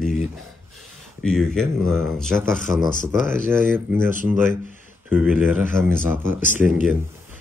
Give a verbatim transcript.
үй екен, мына жатақханасы да ажайып, міне осындай төбелері хамизаты ісленген.